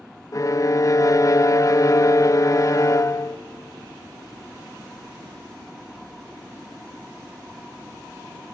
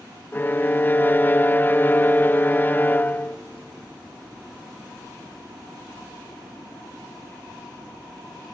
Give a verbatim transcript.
(no speech)